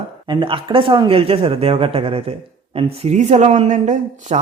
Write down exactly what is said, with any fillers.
And అక్కడే సగం గెలిచేశారు దేవగట్ట గారు అయితే. అండ్ సిరీస్ ఎలా ఉందంటే